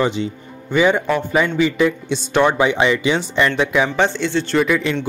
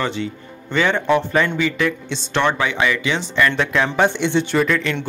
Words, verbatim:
where offline B Tech is taught by I I T ians and the campus is situated in